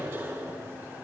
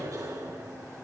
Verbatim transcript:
(no speech)